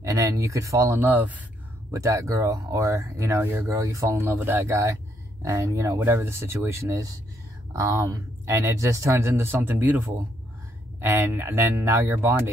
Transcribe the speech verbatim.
and then you could fall in love with that girl, or, you know, you're a girl, you fall in love with that guy, and, you know, whatever the situation is, um, and it just turns into something beautiful, and then now you're bonded.